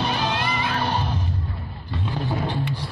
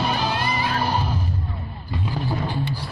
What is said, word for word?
(no speech)